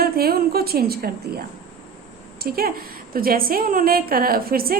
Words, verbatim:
थे उनको चेंज कर दिया। ठीक है, तो जैसे उन्होंने कर, फिर से